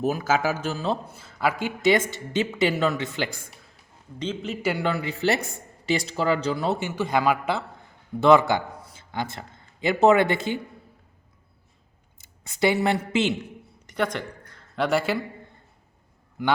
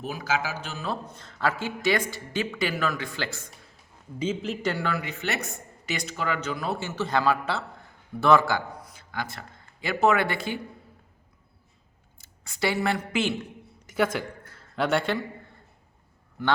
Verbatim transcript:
বোন কাটার জন্য। আর কি test deep tendon reflex, deeply tendon reflex test করার জন্যও কিন্তু হ্যামারটা দরকার। আচ্ছা, এরপরে দেখি স্টেইনম্যান পিন, ঠিক আছে। দেখেন